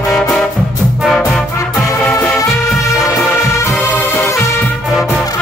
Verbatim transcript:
(no speech)